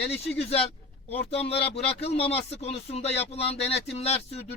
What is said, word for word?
gelişi güzel ortamlara bırakılmaması konusunda yapılan denetimler sürdürülüyor.